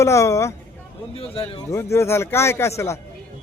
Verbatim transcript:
बोला दोन दिवस झाले दोन दिवस झाले काय कासला